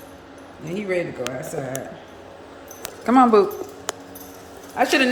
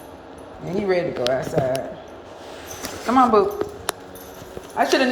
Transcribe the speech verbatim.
And he ready to go outside. Come on, Boo. I should have